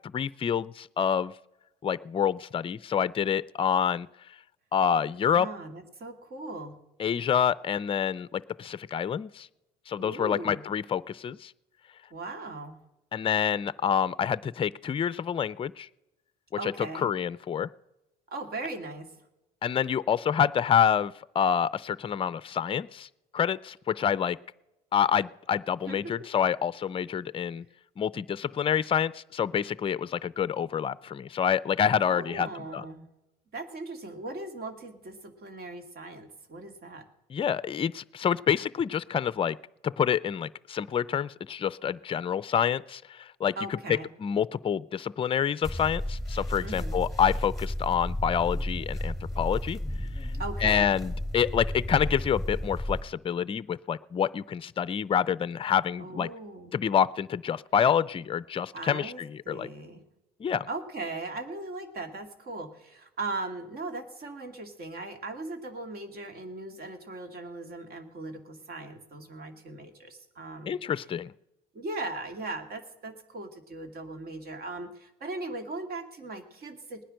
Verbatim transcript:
three fields of like world study. So I did it on uh, Europe, Ah, that's so cool. Asia, and then like the Pacific Islands. So those were like my Ooh, three focuses. wow. And then um, I had to take two years of a language, which I took Okay. Korean for. Oh, very nice. And then you also had to have uh, a certain amount of science credits, which I like. I I, I double majored, so I also majored in multidisciplinary science. So basically, it was like a good overlap for me. So I like I had already had them done. Oh, that's interesting. What is multidisciplinary science? What is that? Yeah, it's so it's basically just kind of like to put it in like simpler terms, it's just a general science. Like you could pick Okay. multiple disciplinaries of science. So for Hmm. example, I focused on biology and anthropology, Okay. and it like it kind of gives you a bit more flexibility with like what you can study rather than having like to be Oh, locked into just biology or just I chemistry or like see. yeah. Okay, I really like that. That's cool. Um, no, that's so interesting. I, I was a double major in news editorial journalism and political science. Those were my two majors. Um, Interesting. yeah, yeah, that's that's cool to do a double major. Um, but anyway, going back to my kids'